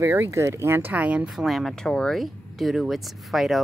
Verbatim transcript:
Very good anti-inflammatory due to its phyto